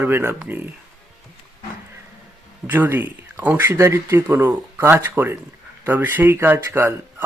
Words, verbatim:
পারবেন আপনি। যদি অংশীদারিত্বে কোনো কাজ করেন তবে সেই কাজ কাল